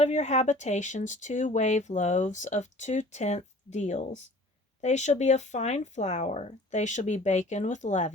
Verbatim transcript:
of your habitations two wave loaves of two-tenth deals. They shall be of fine flour, they shall be baken with leaven.